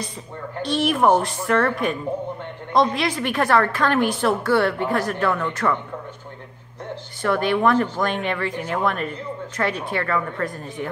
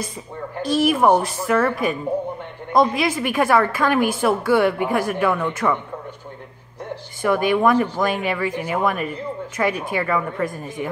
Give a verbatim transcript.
this evil serpent. Oh, just because our economy is so good because of Donald Trump. So they want to blame everything. They want to try to tear down the presidency.